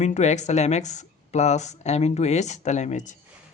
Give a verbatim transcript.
Into x তাহলে M x plus M into H তাহলে M H.